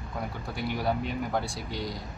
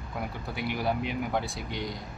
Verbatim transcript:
con el cuerpo técnico también, me parece que